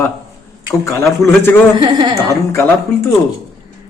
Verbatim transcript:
খুব কালারফুল হয়েছে গো, দারুণ কালারফুল তো।